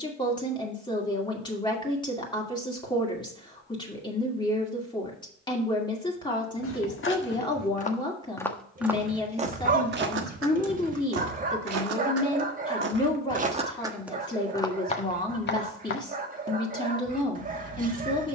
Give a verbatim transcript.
Mister Fulton and Sylvia went directly to the officers' quarters, which were in the rear of the fort, and where Missus Carleton gave Sylvia a warm welcome. Many of his Southern friends firmly believed that the Northern men had no right to tell them that slavery was wrong and must cease, and returned alone, and Sylvia